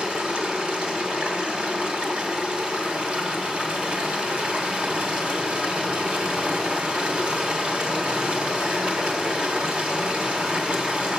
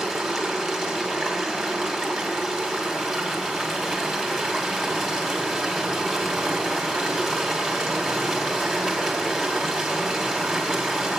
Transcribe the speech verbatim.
(no speech)